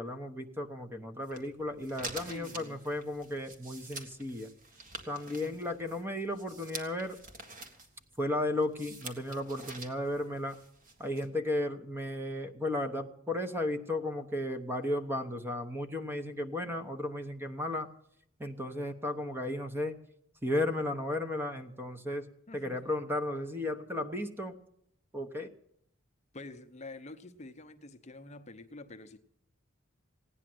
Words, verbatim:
lo hemos visto como que en otra película, y la verdad a mí pues, me fue como que muy sencilla. También la que no me di la oportunidad de ver fue la de Loki, no he tenido la oportunidad de vérmela. Hay gente que me, pues la verdad por esa he visto como que varios bandos, o sea, muchos me dicen que es buena, otros me dicen que es mala, entonces está como que ahí no sé si vérmela o no vérmela, entonces te quería preguntar, no sé si ya tú te la has visto, ok. Pues la de Loki específicamente si quiero una película, pero sí